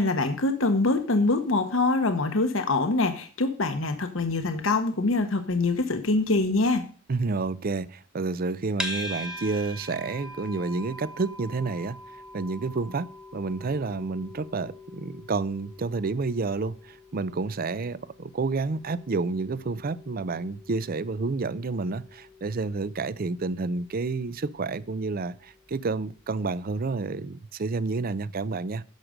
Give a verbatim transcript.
là bạn cứ từng bước, từng bước một thôi rồi mọi thứ sẽ ổn nè. Chúc bạn nè thật là nhiều thành công cũng như là thật là nhiều cái sự kiên trì nha. Ừm, và thực sự khi mà nghe bạn chia sẻ cũng như về những cái cách thức như thế này á, và những cái phương pháp mà mình thấy là mình rất là, cần trong thời điểm bây giờ luôn. Mình cũng sẽ, ờ, cố gắng áp dụng những cái phương pháp mà bạn chia sẻ và hướng dẫn cho mình á, để xem thử cải thiện tình hình cái sức khỏe cũng như là cái cân cân bằng hơn rất là sẽ xem như thế nào nha. Cảm ơn bạn nha.